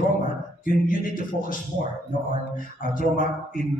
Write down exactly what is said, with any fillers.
trauma, you, you need to focus more no, on uh, trauma in